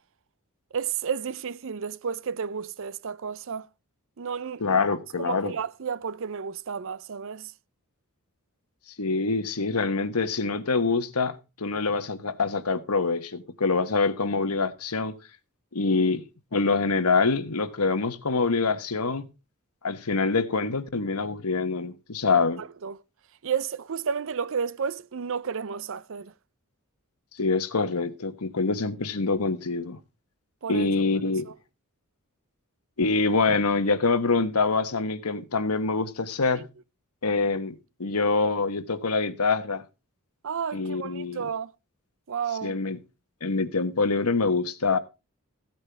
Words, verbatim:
Es, es difícil después que te guste esta cosa. No, no Claro, solo que lo claro. hacía porque me gustaba, ¿sabes? Sí, sí, realmente si no te gusta, tú no le vas a, saca- a sacar provecho, porque lo vas a ver como obligación y por lo general lo que vemos como obligación, al final de cuentas termina aburriéndonos, tú sabes. Exacto. Y es justamente lo que después no queremos hacer. Sí, es correcto, concuerdo cien por ciento contigo. Por eso, por Y, eso. y bueno, ya que me preguntabas a mí que también me gusta hacer, eh, yo, yo toco la guitarra ¡Ay, qué y bonito! sí, ¡Wow! en mi, en mi tiempo libre me gusta.